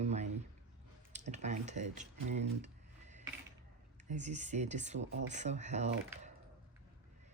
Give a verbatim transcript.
my advantage. And as you see, this will also help